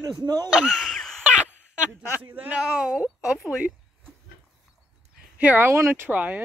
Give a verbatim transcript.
his nose. Did you see that? No, hopefully. Here, I want to try it.